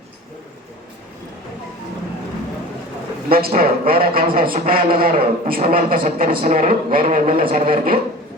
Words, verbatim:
Next గౌరవ councillor Subbaiah గారు పుష్పమాలతో సత్కరిస్తున్నారు గౌరవ ఎమ్మెల్యే సార్ గారికి.